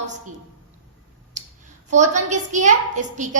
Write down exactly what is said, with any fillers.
की। Fourth one किसकी है? स्पीकर